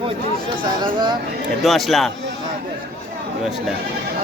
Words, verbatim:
পঁয়ত্রিশশো চার হাজার দশলা দশলা